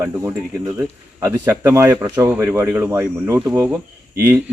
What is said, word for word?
കണ്ടുകൊണ്ടിരിക്കുന്നത് അതിശക്തമായ പ്രക്ഷോഭ പരിപാടികളുമായി മുന്നോട്ട് പോകും. ഈ